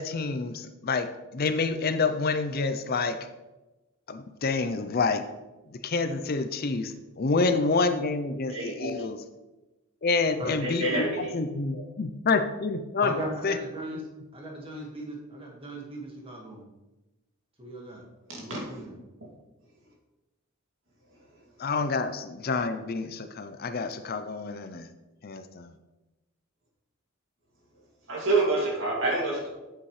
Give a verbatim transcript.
teams, like they may end up winning against like, dang, like the Kansas City Chiefs, win one game against the Eagles, and and beat Washington. I got the Giants. I got the Giants beating. I got the Giants beating the Chicago. So we all got. I don't got Giants beating Chicago. I got Chicago winning that hands down. I still gonna go Chicago. I didn't go.